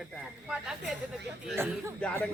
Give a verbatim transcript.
Mata, pwede na